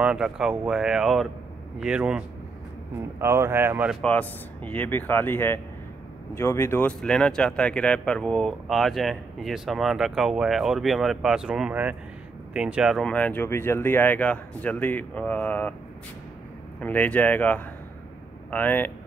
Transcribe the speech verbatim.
सामान रखा हुआ है। और ये रूम और है हमारे पास, ये भी खाली है। जो भी दोस्त लेना चाहता है किराए पर वो आ जाएं। ये सामान रखा हुआ है। और भी हमारे पास रूम हैं, तीन चार रूम हैं। जो भी जल्दी आएगा जल्दी आ, ले जाएगा। आएँ।